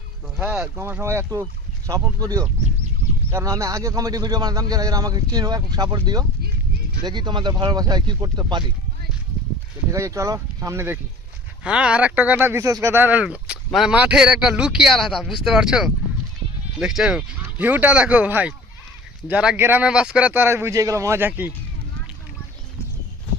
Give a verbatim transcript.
তো হ্যাঁ তোমরা সবাই একটু সাপোর্ট করিও, কারণ আমি আগে কমেডি ভিডিও বানাতাম, যারা যারা আমাকে চিনো একটু সাপোর্ট দিও, দেখি তোমাদের ভালোবাসায় কী করতে পারি। তো ঠিক আছে চলো সামনে দেখি। হ্যাঁ আর একটা কথা, বিশেষ কথা মানে মাঠের একটা লুকই আলাদা, বুঝতে পারছো? দেখছো ভিউটা দেখো ভাই, যারা গ্রামে বাস করে তারাই বুঝে গেল মজা কি।